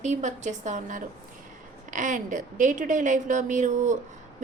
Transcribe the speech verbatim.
Team work చేస్తూ ఉన్నారు. And day to day లైఫ్లో మీరు